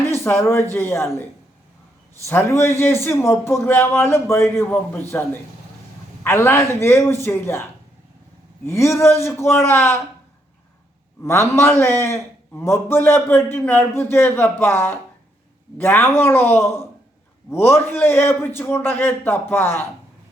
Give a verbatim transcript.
Survey చేయాలి. Survey చేసి ముప్పై గ్రామాలు బయటికి పంపించాలి. అలాంటిది ఏమి చేయలే. ఈరోజు కూడా మమ్మల్ని మబ్బులో పెట్టి నడిపితే తప్ప గ్రామంలో ఓట్లు వేయించుకుంటే తప్ప